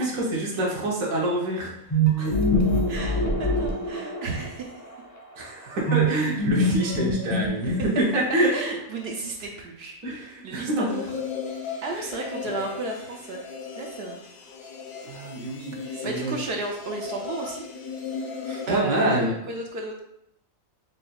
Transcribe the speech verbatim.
Est-ce que c'est juste la France à l'envers? Le Liechtenstein. Vous n'existez plus. Le Liechtenstein. Ah oui, c'est vrai qu'on dirait un peu la France. Là, c'est vrai. Ah, oui, bah, du coup, je suis allée au Liechtenstein aussi. Pas mal. Quoi d'autre, quoi d'autre?